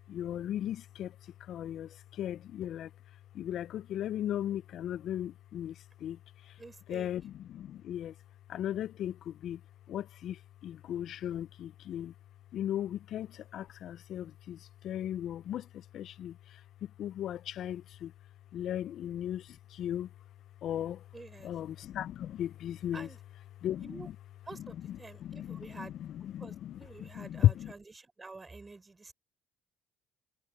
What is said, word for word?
you're really skeptical, you're scared, you're like, you be like, okay, let me not make another mistake. Mistake. Then yes, another thing could be, what if it goes wrong again? You know, we tend to ask ourselves this very well, most especially people who are trying to learn a new skill or Yes. um, start up a business. And They, you know, most of the time, if we had, of course, if we had uh, transitioned our energy, this